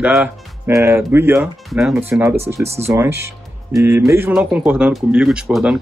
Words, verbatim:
da, é, do Ian, né, no final dessas decisões. E mesmo não concordando comigo, discordando